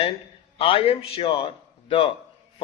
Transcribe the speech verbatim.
and I am sure the